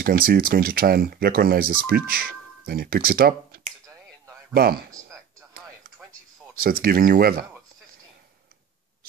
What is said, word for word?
You can see it's going to try and recognize the speech. Then it picks it up. Bam. So it's giving you weather.